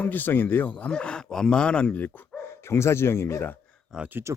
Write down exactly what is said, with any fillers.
평지성인데요. 완만, 완만한 경사지형입니다. 아, 뒤쪽